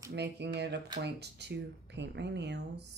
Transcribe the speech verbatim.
making it a point to paint my nails.